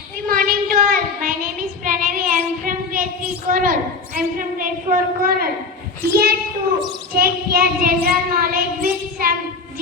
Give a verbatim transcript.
Good morning to all. My name is Pranavi. I am from grade three Coral. I am from grade four Coral. Here to check your general knowledge with some